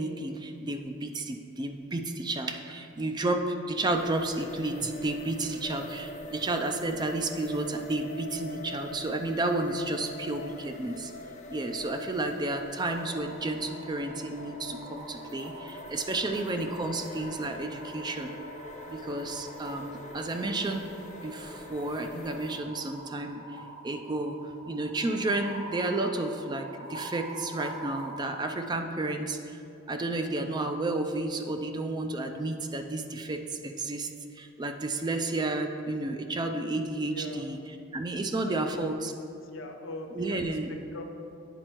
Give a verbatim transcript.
anything, they will beat the they beat the child. You drop the child drops a plate, they beat the child. The child accidentally spills water, they beating the child. So I mean that one is just pure wickedness. Yeah, so I feel like there are times when gentle parenting needs to come to play, especially when it comes to things like education. Because um, as I mentioned before, I think I mentioned some time ago, you know, children, there are a lot of like defects right now that African parents, I don't know if they are not aware of it or they don't want to admit that these defects exist, like dyslexia, you know, a child with A D H D. Yeah, I mean, it's not their fault. yeah, uh, Yeah, autism spectrum.